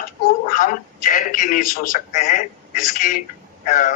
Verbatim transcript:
को हम चैन की नींद सो सकते हैं। इसकी